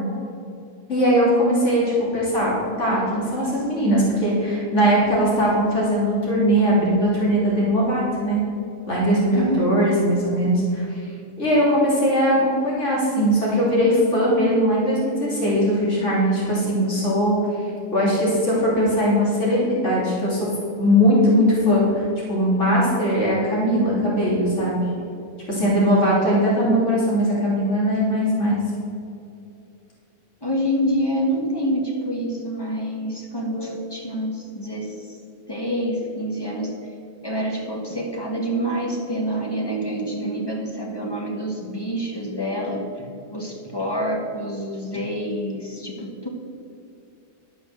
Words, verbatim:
E aí eu comecei a, tipo, pensar, tá, quem são essas meninas? Porque na época elas estavam fazendo turnê, abrindo a turnê da Demi Lovato, né? Lá em Uhum. dois mil e quatorze, mais ou menos. E aí eu comecei a acompanhar, assim, só que eu virei fã mesmo lá em dois mil e dezesseis do Phil Harmony, tipo assim, eu sou, eu acho que se eu for pensar em uma celebridade que eu sou muito, muito fã, tipo, master é a Camila Cabello, sabe? Tipo assim, a Demi Lovato ainda tá no meu coração, mas a Camila, né, mais, mais. Hoje em dia eu não tenho, tipo, isso, mas quando eu tinha uns dezesseis, quinze anos, eu era, tipo, obcecada demais pela Ariana Grande, no nível de saber o nome dos bichos dela, os porcos, os ex, tipo,